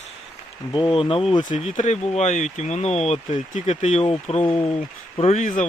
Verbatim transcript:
Бо на вулиці вітри бувають, і воно от, тільки ти його прорізав,